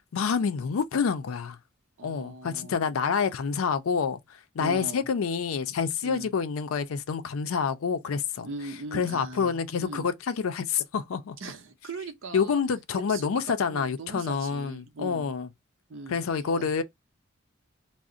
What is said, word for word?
마음이 너무 편한 거야. 어, 그러니까 진짜 나 어, 나라에 감사하고 나의 어, 세금이 잘 음, 쓰여지고 있는 거에 대해서 너무 감사하고 그랬어. 음, 음, 그래서 아, 앞으로는 계속 그걸 음. 타기로 했어. 그러니까 요금도 정말 너무 택시 싸잖아, 같은 너무 육천 원. 싸지. 어, 어. 음, 그래서 이거를